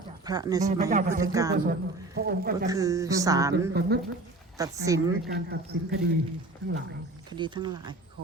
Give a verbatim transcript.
พระในสมัยพุทธกาลก็คือศาลตัดสินคดีทั้งหลายคดีทั้งหลาย